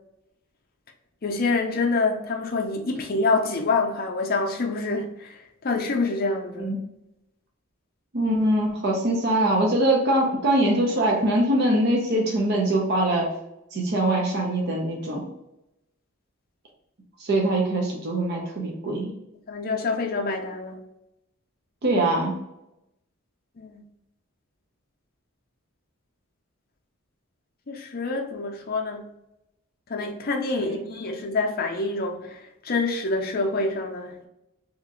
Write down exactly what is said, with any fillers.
有些人真的，他们说一一瓶要几万块，我想是不是，到底是不是这样子？嗯嗯，好心酸啊！我觉得刚刚研究出来，可能他们那些成本就花了几千万、上亿的那种，所以他一开始就会卖特别贵。可能就消费者买单了。对呀，嗯，其实怎么说呢？可能看电影也是在反映一种真实的社会上的